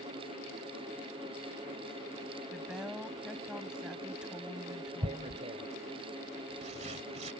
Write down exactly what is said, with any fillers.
The bell kept on sadly tolling and tolling.